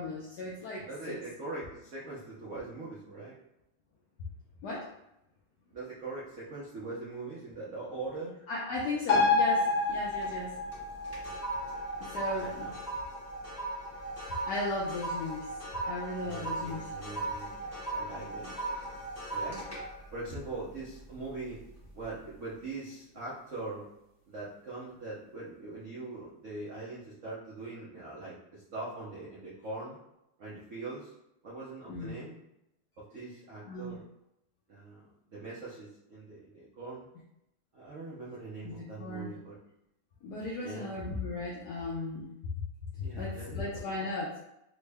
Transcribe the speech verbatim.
So it's like Does six. the correct sequence to, to watch the movies, right? What? That's the correct sequence to watch the movies in that order? I, I think so. Yes, yes, yes, yes. So I love those movies. I really love those movies. I like them. I like them. For example, this movie, what with this actor that comes that when, when you the aliens start to doing uh, like the stuff on the in the corn or in the fields. What was the, no- the Mm. name of this actor? Um, Uh, the messages in the in the corn. I don't remember the name of the that movie, corn. but But it was yeah, another movie, right? Um, yeah, let's let's definitely. find out.